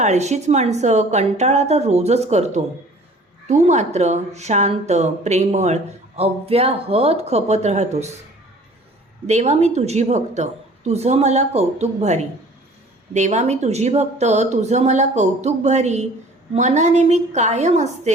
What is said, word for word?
आळशीच माणसं कंटाळा तर रोजच करतो, तू मात्र शांत, प्रेमळ, अव्याहत खपत राहतोस. देवा मी तुझी भक्त, तुझं मला कौतुक भारी. देवा मी तुझी भक्त, तुझं मला कौतुक भारी. मनाने मी कायम असते